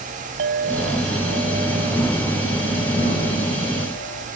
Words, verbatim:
(no speech)